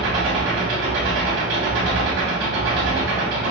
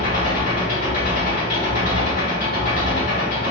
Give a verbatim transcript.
(no speech)